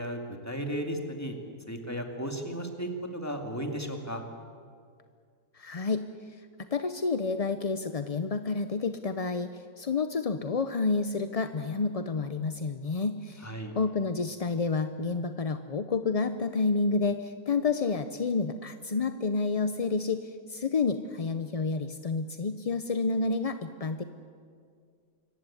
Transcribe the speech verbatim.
具体例リストに追加や更新をしていくことが多いんでしょうか？はい。新しい例外ケースが現場から出てきた場合、その都度どう反映するか悩むこともありますよね。はい。多くの自治体では現場から報告があったタイミングで担当者やチームが集まって内容を整理し、すぐに早見表やリストに追記をする流れが一般的